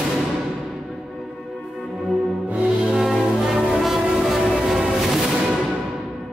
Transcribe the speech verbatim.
(no speech)